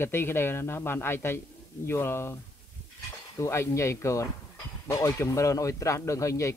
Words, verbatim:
cái tí cái đây nó bàn ai thấy vô tu anh nhảy cờ bộ ôi chùm bờ ôi tra đừng hơi nhảy